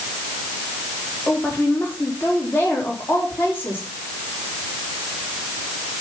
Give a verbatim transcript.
Oh, but we mustn't go there, of all places.